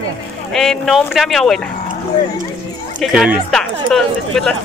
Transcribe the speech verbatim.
En nombre a mi abuela, que ya no está. Entonces, pues las